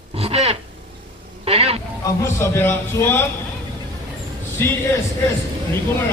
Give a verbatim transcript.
Abu Sabira Cuan C S S lingkungan